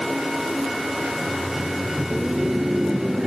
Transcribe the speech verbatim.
(no speech)